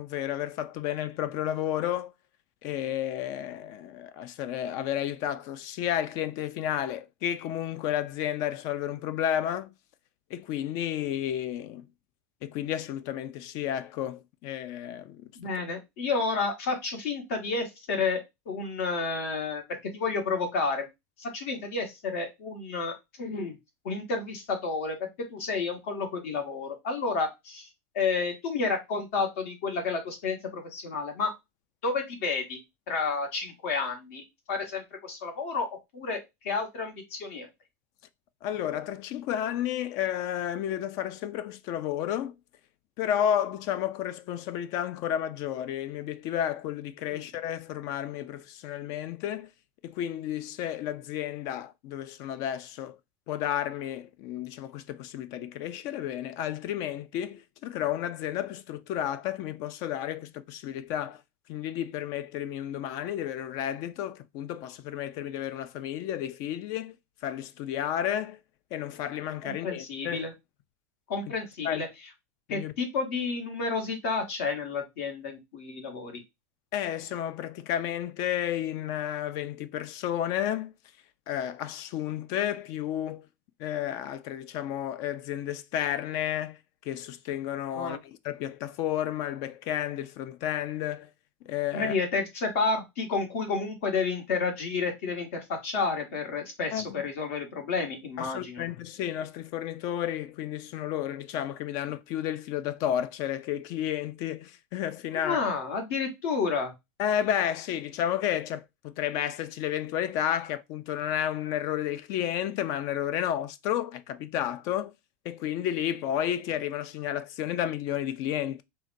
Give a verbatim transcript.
ovvero aver fatto bene il proprio lavoro e essere, aver aiutato sia il cliente finale che comunque l'azienda a risolvere un problema, e quindi, e quindi assolutamente sì, ecco. Eh, Bene, io ora faccio finta di essere un, eh, perché ti voglio provocare, faccio finta di essere un, un intervistatore, perché tu sei a un colloquio di lavoro. Allora, eh, tu mi hai raccontato di quella che è la tua esperienza professionale, ma dove ti vedi tra cinque anni? Fare sempre questo lavoro oppure che altre ambizioni hai? Allora, tra cinque anni eh, mi vedo a fare sempre questo lavoro, però diciamo con responsabilità ancora maggiori. Il mio obiettivo è quello di crescere, formarmi professionalmente, e quindi se l'azienda dove sono adesso può darmi, diciamo, queste possibilità di crescere, bene, altrimenti cercherò un'azienda più strutturata che mi possa dare questa possibilità, quindi di permettermi un domani di avere un reddito che appunto possa permettermi di avere una famiglia, dei figli, farli studiare e non farli mancare niente. Comprensibile, comprensibile. Che mio... tipo di numerosità c'è nell'azienda in cui lavori? Eh, siamo praticamente in uh, venti persone eh, assunte, più eh, altre, diciamo, aziende esterne che sostengono la nostra piattaforma, il back-end, il front-end. Eh, dire, terze parti con cui comunque devi interagire, ti devi interfacciare per, spesso eh, per risolvere i problemi, immagino. Assolutamente sì, i nostri fornitori, quindi sono loro, diciamo, che mi danno più del filo da torcere che i clienti eh, finali. Ah, addirittura! Eh beh sì, diciamo che cioè, potrebbe esserci l'eventualità che appunto non è un errore del cliente, ma è un errore nostro, è capitato, e quindi lì poi ti arrivano segnalazioni da milioni di clienti.